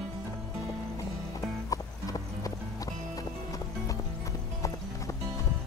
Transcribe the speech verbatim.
(no speech)